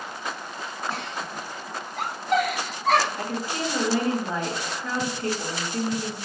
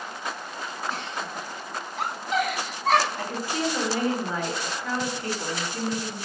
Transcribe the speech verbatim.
I can see in the waning light a crowd of people, including